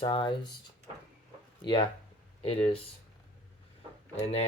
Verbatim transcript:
sized. Yeah, it is. And then